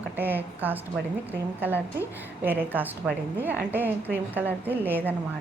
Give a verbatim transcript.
ఒకటే కాస్ట్ పడింది, క్రీమ్ కలర్ది వేరే కాస్ట్ పడింది. అంటే క్రీమ్ కలర్ది లేదనమాట.